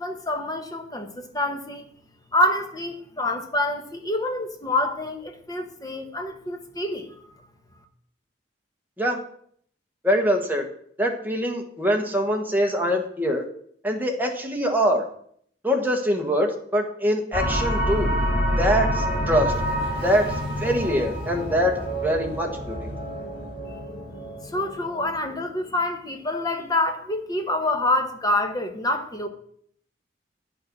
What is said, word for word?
When someone shows consistency, honesty, transparency, even in small things, it feels safe and it feels steady. Yeah, very well said. That feeling when someone says, I am here, and they actually are, not just in words, but in action too. That's trust. That's very rare, and that's very much beautiful. So true, and until we find people like that, we keep our hearts guarded, not closed.